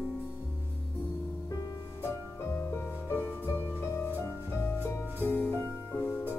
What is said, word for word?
(no speech)